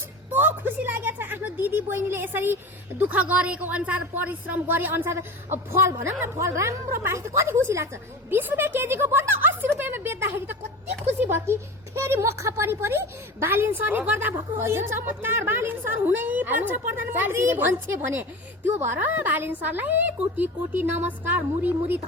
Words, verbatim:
कस्तो खुसी लागेछ आफ्नो दिदी बहिनीले यसरी दुःख गरेको अनुसार परिश्रम गरे अनुसार फल भनौँ न फल राम्रो पाएछ कति खुसी लाग्छ। बीस रुपैयाँ केजीको बन्द अस्सी रुपैयाँमा बेच्दाखेरि त कति खुसी भयो कि फेरि मख परि परि बालिन सरले गर्दा भएको यो चमत्कार बालिन सर हुनै पर्छ प्रधानमन्त्री भन्छे भने त्यो भएर बालिन सरलाई कोटी कोटी नमस्कार मुरी मुरी